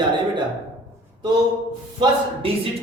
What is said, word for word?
आ रहे बेटा, तो फर्स्ट डिजिट